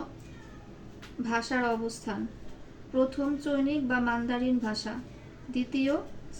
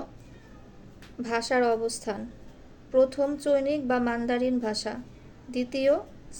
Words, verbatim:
ভাষার অবস্থান। প্রথম চৈনিক বা মান্দারিন ভাষা, দ্বিতীয়